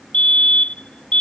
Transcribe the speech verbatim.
(no speech)